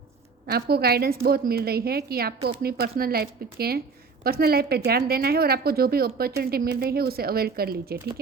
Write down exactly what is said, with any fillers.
आपको गाइडेंस बहुत मिल रही है कि आपको अपनी पर्सनल लाइफ के पर्सनल लाइफ पे ध्यान देना है और आपको जो भी अपॉर्चुनिटी मिल रही है उसे अवेल कर लीजिए, ठीक है।